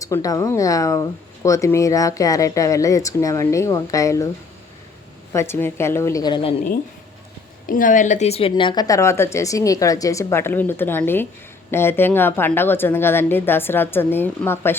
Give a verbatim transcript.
తెచ్చుకుంటాము. ఇంకా కొత్తిమీర, క్యారెట్ అವೆಲ್ಲ తెచ్చుకున్నామండి. వంకాయలు, పచ్చిమిరకాయలు, ఉల్లిగడ్డలు అన్నీ ఇంకా అವೆಲ್ಲ తీసి పెట్టినాక తర్వాత వచ్చేసి ఇంక ఇక్కడ వచ్చేసి బట్టలు పిండుతున్నా అండి. నేనైతే ఇంకా పండగ వచ్చింది కదండి, దసరా వచ్చింది. మాకు